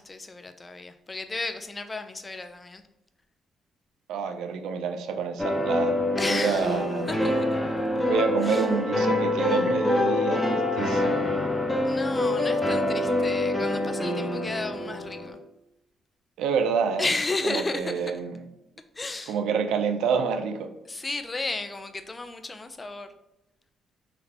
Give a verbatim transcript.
Estoy segura todavía. Porque tengo que cocinar para mi suegra también. Ah, qué rico milanesa con ensalada. Voy a, voy a comer un guiso que tiene el mediodía. No, no es tan triste. Cuando pasa el tiempo queda aún más rico. Es verdad, ¿eh? eh como que recalentado más rico. Sí, re, como que toma mucho más sabor.